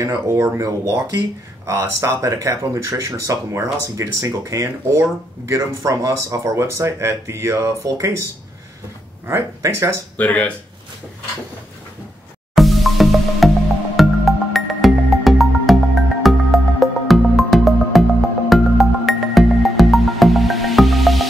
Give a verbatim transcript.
or Milwaukee, uh, stop at a Capital Nutrition or Supplement Warehouse and get a single can, or get them from us off our website at the uh, full case. All right, thanks guys. Later guys.